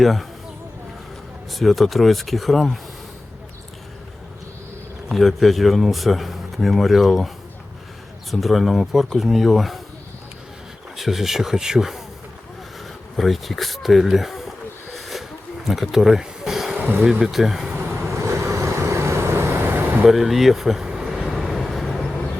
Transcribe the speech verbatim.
Свято-Троицкий храм. Я опять вернулся к мемориалу, Центральному парку Змеево. Сейчас еще хочу пройти к стеле, на которой выбиты барельефы